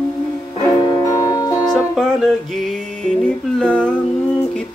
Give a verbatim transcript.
Sa panaginip lang kita